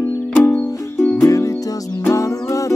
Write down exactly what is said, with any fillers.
really doesn't matter at all.